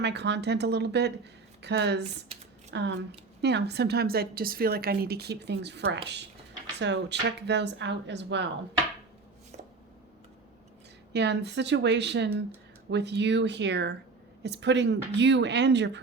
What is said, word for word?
my content a little bit because, um, you know, sometimes I just feel like I need to keep things fresh. So check those out as well. Yeah, and the situation with you here, it's putting you and your